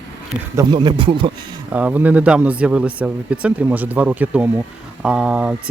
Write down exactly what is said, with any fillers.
давно не було. Вони недавно з'явилися в епіцентрі, може два роки тому. А